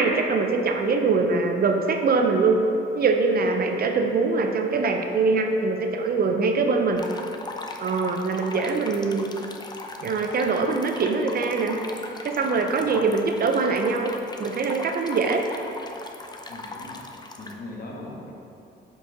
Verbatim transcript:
chắc là mình sẽ chọn cái người mà gần sát bên mình luôn. Ví dụ như là bạn trở tình huống là trong cái bàn ăn đi ăn thì mình sẽ chọn cái người ngay kế bên mình, ờ, là mình dễ mình uh, trao đổi, mình nói chuyện với người ta nè, cái xong rồi có gì thì mình giúp đỡ qua lại nhau. Mình thấy là cái cách đó nó dễ.